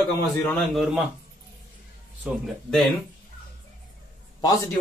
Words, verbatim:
zero இங்க வருமா? So இங்க then பாசிட்டிவ்